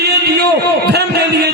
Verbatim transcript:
धर्म के लिए